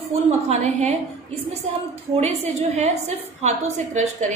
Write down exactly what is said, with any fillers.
फूल मखाने हैं, इसमें से हम थोड़े से जो है सिर्फ हाथों से क्रश करें।